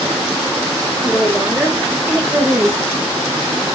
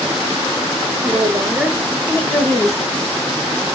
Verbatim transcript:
No longer in a career.